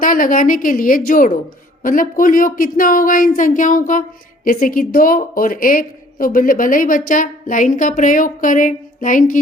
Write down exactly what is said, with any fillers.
पता लगाने के लिए जोड़ो, मतलब कुल योग कितना होगा इन संख्याओं का, जैसे कि दो और एक, तो भले ही बच्चा लाइन का प्रयोग करे, लाइन